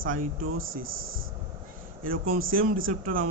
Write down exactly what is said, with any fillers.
Cytosis. এরকম same receptor